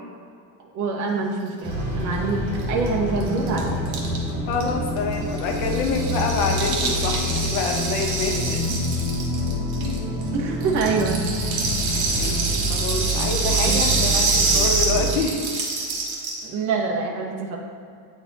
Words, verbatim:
وانا ما عنديش مشكله، انا عندي اي حاجه فيها بنود عادي. خلاص تمام، هبقى اكلمك بقى بعدين صاحبي بقى زي البيت. ايوه خلاص، عايزه حاجه عشان انا في الدور دلوقتي؟ لا لا لا يا حبيبتي خلاص.